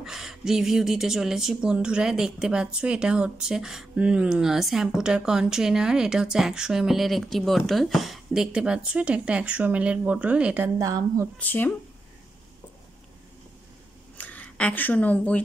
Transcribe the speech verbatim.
Review দিতে চলেছি বন্ধুরা। দেখতে পাচ্ছ এটা হচ্ছে শ্যাম্পুটার কন্টেনার, এটা হচ্ছে একশো এম এল এর একটি বোতল। দেখতে পাচ্ছ এটা একটা একশো এম এল এর বোতল, এটার দাম হচ্ছে একশো নব্বই